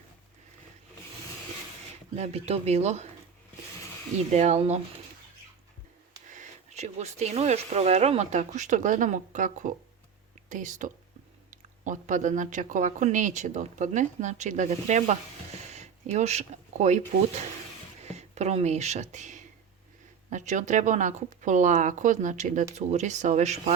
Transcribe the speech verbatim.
da bi to bilo idealno. Znači gustinu još proveravamo tako što gledamo kako testo otpada. Znači ako ovako neće da otpadne, znači da ga treba još koji put promešati. Znači on treba onako polako, znači da curi sa ove špage.